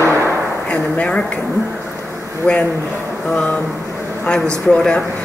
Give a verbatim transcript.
an American when um, I was brought up